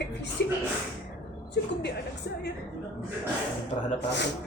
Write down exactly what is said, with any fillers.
Fisik cukup di anak saya. Terhadap apa?